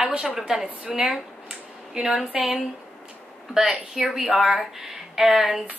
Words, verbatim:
I wish I would have done it sooner, you know what I'm saying? But here we are, and